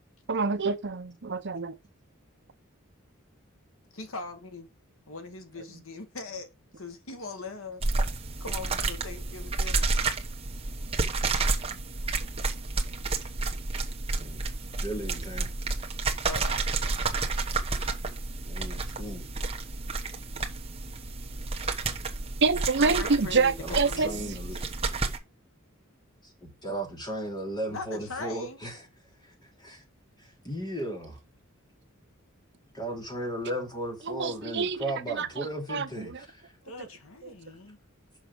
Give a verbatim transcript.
He called me. One of his bitches getting mad because he won't let her come over to Thanksgiving dinner. Billy came. Thank you, Jack. Got off the train at eleven forty-four. Yeah. Got off the train at eleven forty-four. Then the car about twelve fifteen. The train?